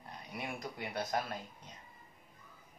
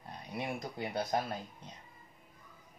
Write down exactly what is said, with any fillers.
Nah, ini untuk lintasan naiknya.